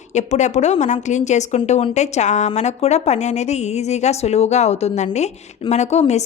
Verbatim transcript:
ఎప్పుడెప్పుడు మనం క్లీన్ చేసుకుంటూ ఉంటే చా మనకు కూడా పని అనేది ఈజీగా సులువుగా అవుతుందండి. మనకు మెస్